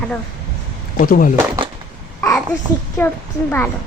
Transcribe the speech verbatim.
ভালো। কত ভালো? এত শিক্ষক ভালো।